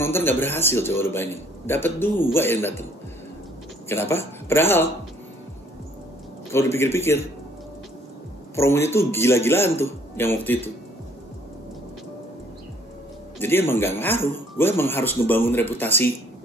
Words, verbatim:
nonton nggak berhasil, coba lu bayangin. Dapat dua yang datang. Kenapa? Padahal kalau dipikir-pikir promonya tuh gila-gilaan tuh yang waktu itu. Jadi emang nggak ngaruh. Gue emang harus ngebangun reputasi